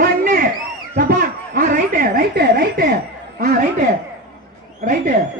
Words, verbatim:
தப்பா right right right right right